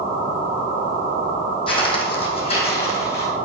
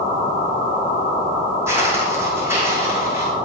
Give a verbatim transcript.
(no speech)